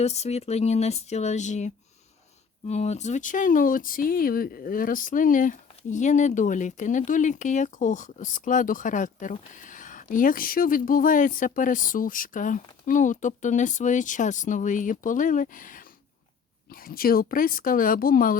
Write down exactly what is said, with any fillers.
освітлені на стелажі. От, звичайно, у цієї рослини є недоліки. Недоліки якого складу характеру? Якщо відбувається пересушка, ну, тобто не своєчасно ви її полили, чи оприскали, або мало